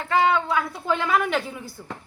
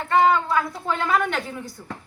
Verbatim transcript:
আমি তো কইলে মানুন না কিছু কিছু